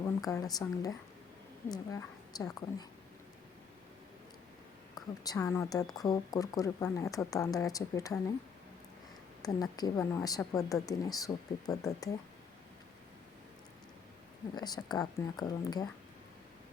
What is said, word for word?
बघून काढा चांगल्या, बघा चाकूने. खूप छान होतात, खूप कुरकुरीपणा येतो तांदळाच्या पिठाने. तर नक्की बनवा अशा पद्धतीने, सोपी पद्धत आहे. अशा कापण्या करून घ्या.